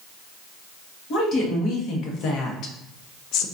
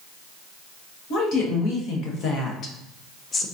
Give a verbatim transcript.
Why didn't we think of that?